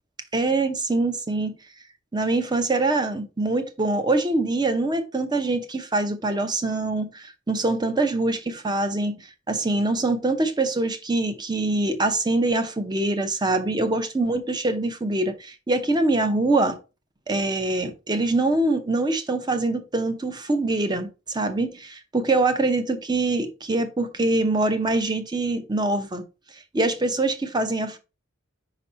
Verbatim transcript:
É, sim, sim. Na minha infância era muito bom. Hoje em dia não é tanta gente que faz o palhoção, não são tantas ruas que fazem, assim, não são tantas pessoas que, que acendem a fogueira, sabe? Eu gosto muito do cheiro de fogueira. E aqui na minha rua, é, eles não, não estão fazendo tanto fogueira, sabe? Porque eu acredito que, que é porque mora mais gente nova. E as pessoas que fazem a